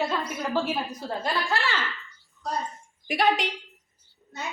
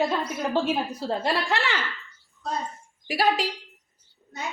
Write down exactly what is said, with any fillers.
त्या घाटीकडे बघिना ती सुद्धा. जरा खा ना ती घाटी.